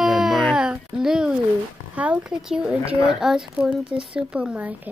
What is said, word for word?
Uh, Lulu, how could you enjoy us from the supermarket?